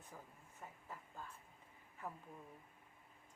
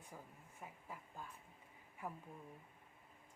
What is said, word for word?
สนใส่ตักบาตรทำบุญ